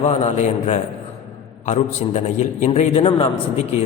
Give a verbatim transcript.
தேவானாலே என்ற அருட்சிந்தனையில் இன்றைய தினம் நாம் சிந்திக்க